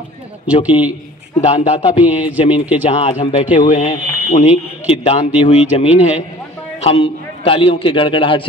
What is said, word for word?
जो कि दानदाता भी हैं ज़मीन के, जहां आज हम बैठे हुए हैं उन्हीं की दान दी हुई ज़मीन है। हम तालियों के गड़गड़ाहट